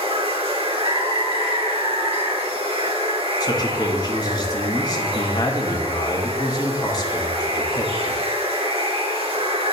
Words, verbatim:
Such a king Jesus deems, if he had any pride, it was impossible to protect him.